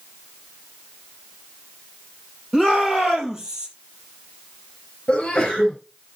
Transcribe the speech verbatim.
Loose!